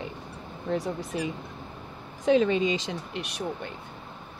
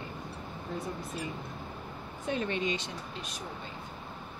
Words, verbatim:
whereas obviously solar radiation is shortwave.